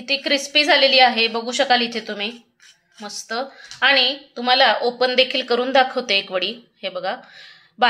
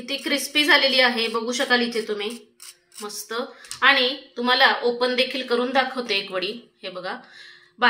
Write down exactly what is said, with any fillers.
ती क्रिस्पी झालेली आहे, बघू शकाल इथे तुम्ही मस्त। आणि तुम्हाला ओपन देखील करून दाखवते एक वडी, हे बघा।